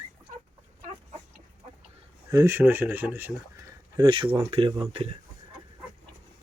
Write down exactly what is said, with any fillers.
Hele şuna şuna şuna şuna. Hele şu vampire vampire.